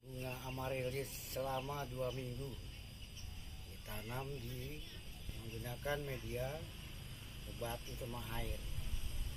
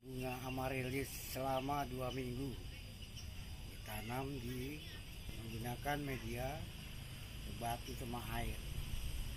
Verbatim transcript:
Bunga amaryllis selama dua minggu ditanam di menggunakan media batu sama air.